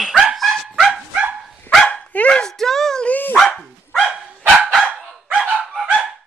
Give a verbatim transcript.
Here's Dolly.